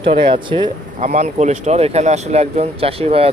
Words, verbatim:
স্টোরে আছে আমান cold store. এখানে আসলে একজন চাষি ভাই